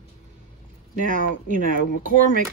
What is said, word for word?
Now, you know, McCormick